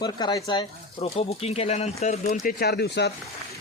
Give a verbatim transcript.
संपर्क करायचा आहे. रोपं बुकिंग केल्यानंतर दोन ते चार दिवसात